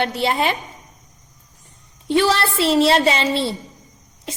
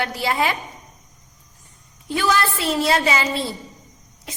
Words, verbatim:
कर दिया है। You are senior than me,